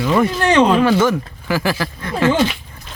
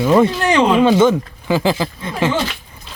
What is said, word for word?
Uy, ano naman doon?